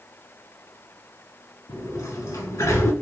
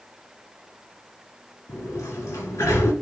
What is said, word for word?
(no speech)